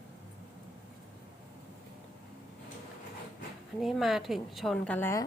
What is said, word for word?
อันนี้มาถึงชนกันแล้ว